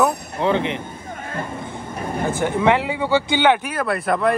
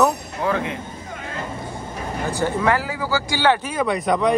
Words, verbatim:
और के अच्छा मैं कोई किला ठीक है भाई साहब।